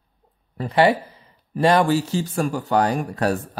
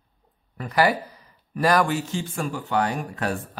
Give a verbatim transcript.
Okay, now we keep simplifying because